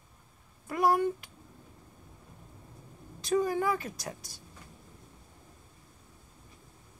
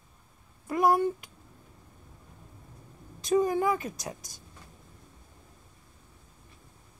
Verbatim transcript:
belonged to an architect.